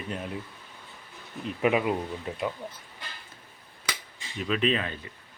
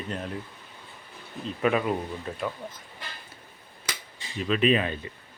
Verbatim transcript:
കഴിഞ്ഞാൽ ഇവിടെ റൂവുണ്ട് കേട്ടോ, ഇവിടെയും അയൽ.